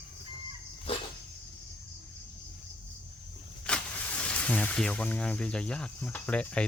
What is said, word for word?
งานเกี่ยวค่อนข้างที่จะยากนะและไอ